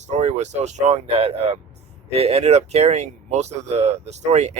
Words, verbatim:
story was so strong that um, it ended up carrying most of the, the story.